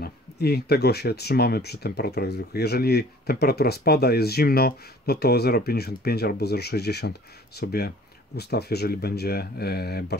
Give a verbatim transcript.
I tego się trzymamy przy temperaturach zwykłych. Jeżeli temperatura spada, jest zimno, no to zero przecinek pięćdziesiąt pięć albo zero przecinek sześćdziesiąt sobie ustaw, jeżeli będzie bardzo